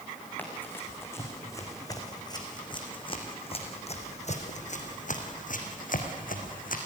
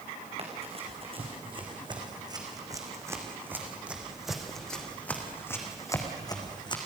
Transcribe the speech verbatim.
(no speech)